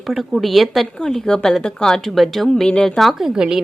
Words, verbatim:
ஏற்படக்கூடிய தற்காலிக பலத்த காற்று மற்றும் மின்னல் தாக்கங்களின்